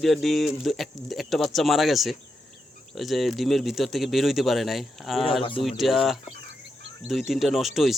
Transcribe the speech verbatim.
একটা বাচ্চা মারা গেছে, ওই যে ডিমের ভিতর থেকে বের হইতে পারে নাই, আর দুইটা দুই তিনটা নষ্ট হয়েছে।